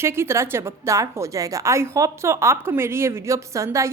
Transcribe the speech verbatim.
अच्छे की तरह चमकदार हो जाएगा। आई होप सो आपको मेरी ये वीडियो पसंद आई।